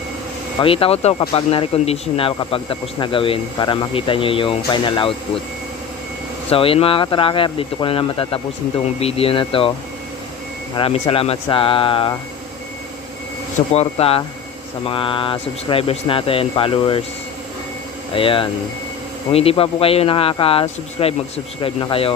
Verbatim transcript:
Pakita ko to kapag na-recondition na, kapag tapos na gawin, para makita nyo yung final output. So yan mga ka-tracker, dito ko na lang matatapusin tong video na to. Maraming salamat sa suporta sa mga subscribers natin, followers. Ayan, kung hindi pa po kayo nakaka-subscribe, mag-subscribe na kayo.